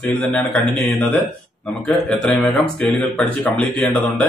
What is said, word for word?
Scale തന്നെയാണ് continue ചെയ്യുന്നത്. നമുക്ക് എത്രയും വേഗം സ്കെയിലുകൾ പഠിച്ച് കംപ്ലീറ്റ് ചെയ്യേണ്ടതുണ്ട്.